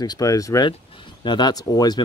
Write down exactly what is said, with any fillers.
exposed red. Now that's always been